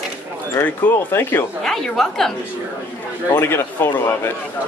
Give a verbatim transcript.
Very cool, thank you. Yeah, you're welcome. I want to get a photo of it.